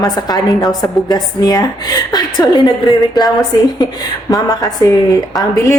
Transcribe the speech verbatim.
sa kanin o sa bugas niya. Actually, nagre-reklamo si mama kasi ang bili